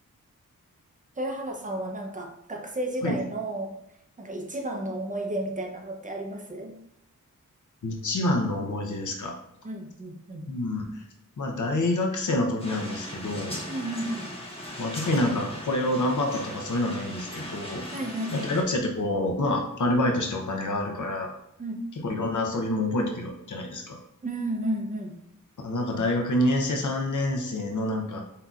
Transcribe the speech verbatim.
豊原さんはなんか学生時代はい。のなんか一番の思い出みたいなのってあります？一番の思い出ですか。うんうんうん。うん。まあ、大学生の時なんですけど、うんうん。まあ、特になんかこれを頑張ったとかそういうのはないんですけはいはいど、大はい。学生ってこう、まあ、アルバイトしてお金があるから、うん。結構いろんな遊びも覚えてくるじゃないですか。うんうんうん。あとなんか大学にねん生、さんねん生のなんか、